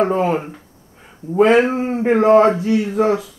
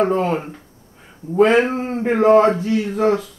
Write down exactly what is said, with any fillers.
alone. When the Lord Jesus